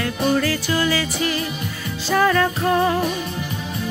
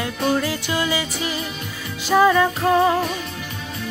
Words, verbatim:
করে চলেছি সারাক্ষণ।